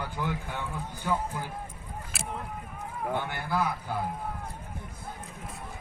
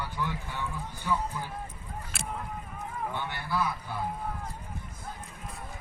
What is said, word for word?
Joypal must have shot put it. Mame Natan.